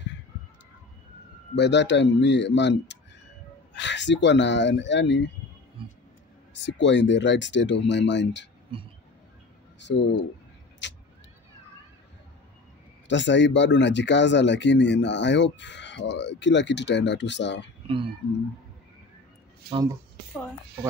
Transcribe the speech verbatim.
by that time me man sikuwa na yani sikuwa in the right state of my mind. Mm-hmm. So sasa hii bado najikaza, lakini na I hope uh, kila kitu itaenda tu sawa. Mm. Mm. Mambo poa.